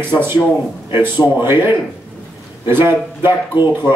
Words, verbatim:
Les manifestations, elles sont réelles. Les attaques contre